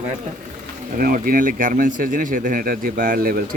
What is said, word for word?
একটা এবং অরিজিনালি গার্মেন্টসের জিনিস, এটা দেখেন এটা যে বায়ার লেভেল।